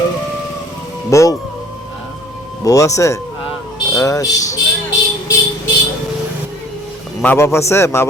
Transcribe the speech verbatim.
বউ বউ আছে, মা বাপ আছে? মা